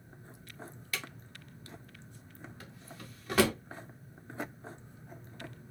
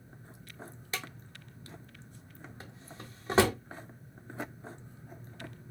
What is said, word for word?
(no speech)